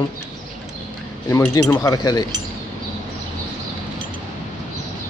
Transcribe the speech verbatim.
الموجودين في المحرك هذا.